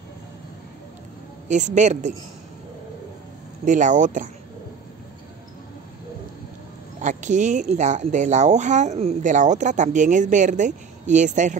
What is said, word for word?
es verde de la otra. Aquí la de la hoja de la otra también es verde y esta es